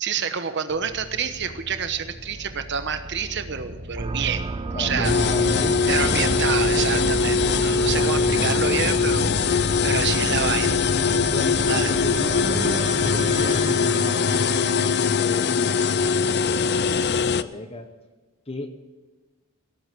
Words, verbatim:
Sí, o sea, es como cuando uno está triste y escucha canciones tristes, pero está más triste, pero, pero bien. O sea, pero ambientado, exactamente. No, no sé cómo explicarlo bien, pero, pero así es la vaina. Dale. Que